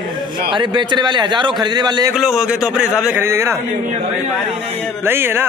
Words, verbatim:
अरे बेचने वाले हजारों, खरीदने वाले एक लोग हो गए तो अपने हिसाब से खरीदेंगे ना। नहीं है ना।